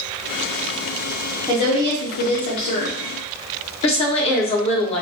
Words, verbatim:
As odious as it is absurd. Priscilla is a little like